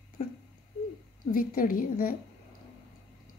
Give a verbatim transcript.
வித்தடி அதை